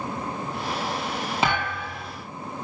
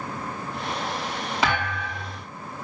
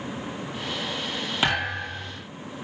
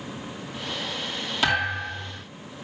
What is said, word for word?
(no speech)